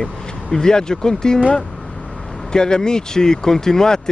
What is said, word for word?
Il viaggio continua, cari amici, continuate